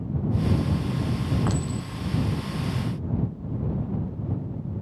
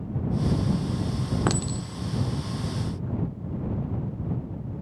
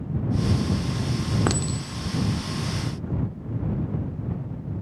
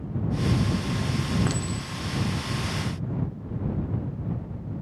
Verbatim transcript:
(no speech)